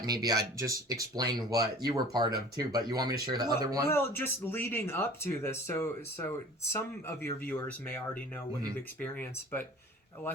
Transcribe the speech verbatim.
maybe I just explain what you were part of too, but you want me to share the well, other one? Well, just leading up to this, so so some of your viewers may already know what mm-hmm. you've experienced, but